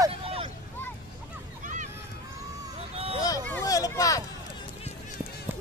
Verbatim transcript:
Lepas.